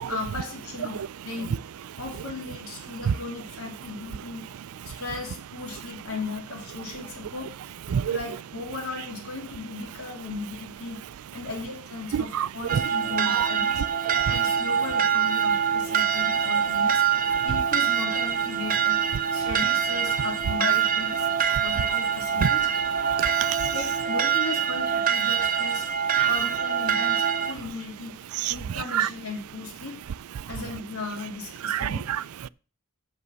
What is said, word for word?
uh, perception of health often leads to the chronic fatigue due to stress, poor sleep, and lack of social support. Like overall, it's going to be become a negative and a higher chance of poisoning in the and slower recovery after surgery confidence, increased mortality rate, and reduces of mobility forty-five percent. Like loneliness going to trigger stress, hormonal imbalance, food immunity, inflammation, and poor sleep, as I uh, discussed.